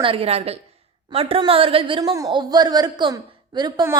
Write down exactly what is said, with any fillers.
உணர்கிறார்கள் மற்றும் அவர்கள் விரும்பும் ஒவ்வொருவருக்கும் விருப்பமான